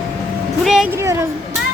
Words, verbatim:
Buraya giriyoruz.